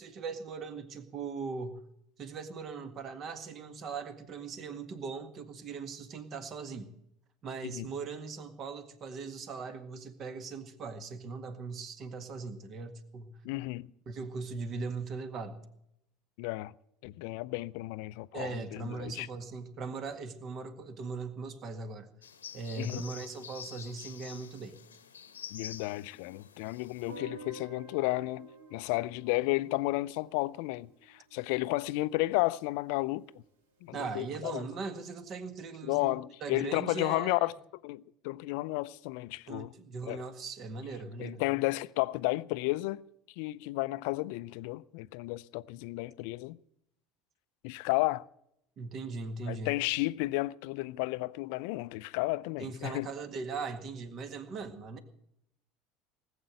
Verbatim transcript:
se eu estivesse morando, tipo... Se eu estivesse morando no Paraná, seria um salário que para mim seria muito bom, que eu conseguiria me sustentar sozinho. Mas Sim. morando em São Paulo, tipo, às vezes o salário você pega sendo, tipo, ah, isso aqui não dá para me sustentar sozinho, tá ligado? Tipo, Uhum. porque o custo de vida é muito elevado. Dá. Tem que ganhar bem pra morar em São Paulo, É, pra morar em São verdade. Paulo, você tem que... Pra morar... é, tipo, eu moro... com- eu tô morando com meus pais agora. É, pra Uhum. morar em São Paulo sozinho, você tem que ganhar muito bem. Verdade, cara. Tem um amigo meu que ele foi se aventurar, né? Nessa área de dev, ele tá morando em São Paulo também. Só que aí ele conseguiu empregaço na Magalu, pô. Ah, Magalu, aí é bom. cara. Mano, você consegue emprego em Não, cidade ele trampa grande, de home é... office também. Trampa de home office também, tipo. De home é, office, é maneiro, é ele maneiro. tem um desktop da empresa que, que vai na casa dele, entendeu? Ele tem um desktopzinho da empresa e fica lá. Entendi, Aí entendi. tem chip dentro tudo, ele não pode levar pra lugar nenhum, tem que ficar lá Tem que também. ficar na casa dele. Ah, entendi. Mas é, mano, mane-